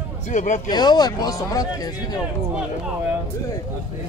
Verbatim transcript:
Si je bratke. E ovo je posao, bratke, vidio.